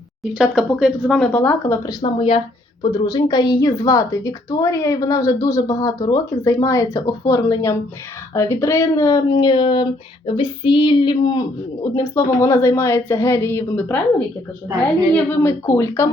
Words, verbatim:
Дівчатка, поки я тут з вами балакала, прийшла моя подруженька, її звати Вікторія, і вона вже дуже багато років займається оформленням вітрин, весіль, одним словом, вона займається гелієвими, правильно, як я кажу, так, гелієвими кульками.